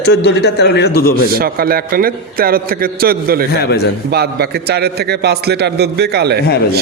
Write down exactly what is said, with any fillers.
চোদ্দ লিটার তেরো লিটার দুধ হবে সকালে এক টানে তেরো থেকে চোদ্দ লিটার। হ্যাঁ ভাইজান। বাদ বাকি চারের থেকে পাঁচ লিটার দুধ বিকালে। হ্যাঁ ভাইজান।